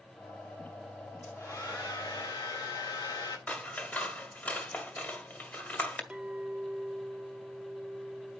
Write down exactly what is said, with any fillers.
(no speech)